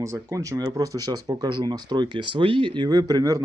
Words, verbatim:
закончим. Я просто сейчас покажу настройки свои, и вы примерно